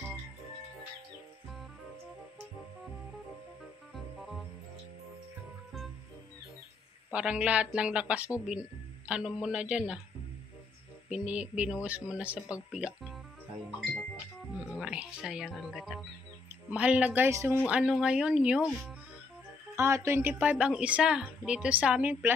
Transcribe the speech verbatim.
Parang lahat ng lakas mo, bin, ano mo na dyan ah. Bini, binuhos mo na sa pagpiga. Sayang ang gata. Mm, ay, sayang ang gata. Mahal na guys yung ano ngayon, yung ah, twenty-five ang isa. Dito sa amin, plus